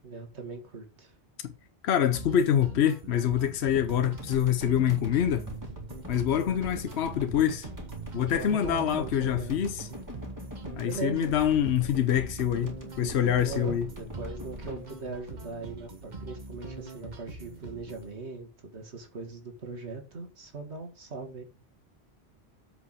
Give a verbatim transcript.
Eu também curto. Cara, desculpa interromper, mas eu vou ter que sair agora. Preciso receber uma encomenda. Mas bora continuar esse papo depois. Vou até te mandar lá o que eu já fiz. Aí Beleza. Você me dá um, um feedback seu aí, com esse olhar Demorou. seu aí. Depois, no que eu puder ajudar aí, na, principalmente assim, na parte de planejamento, dessas coisas do projeto, só dá um salve aí.